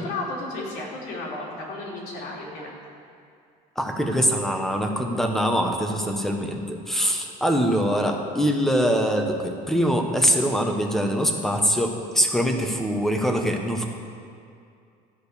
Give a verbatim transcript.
Provato tutto insieme, tutto in una volta, quando comincerai, ovviamente. Ah, quindi questa è una, una condanna a morte sostanzialmente. Allora, il, dunque, il primo essere umano a viaggiare nello spazio sicuramente fu, ricordo che non fu